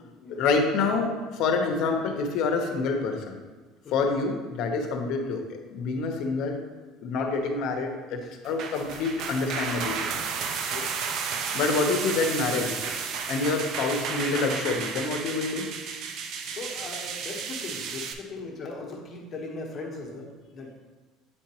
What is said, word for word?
Right now, for an example, if you are a single person, for you that is completely okay. Being a single, not getting married, it's a complete understandable thing. But what if you get married and your spouse need a luxury? Then what you will do? So uh, that's the thing. That's the thing which I also keep telling my friends as well, that